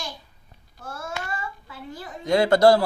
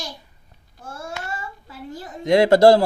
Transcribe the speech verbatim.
Jadi, padol mo.